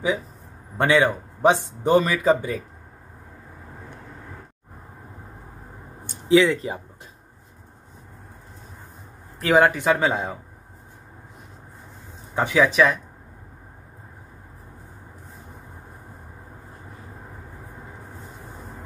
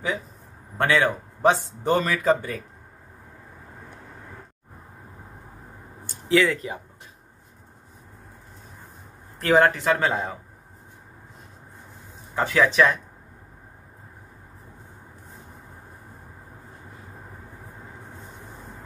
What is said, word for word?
पे बने रहो। बस दो मिनट का ब्रेक। ये देखिए आप लोग, ये वाला टी शर्ट में लाया हूं, काफी अच्छा है।